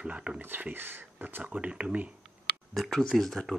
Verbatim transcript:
flat on its face. That's according to me. The truth is that